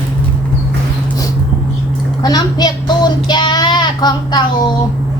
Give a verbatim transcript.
ขนมเปียกปูนจ้าของเก่า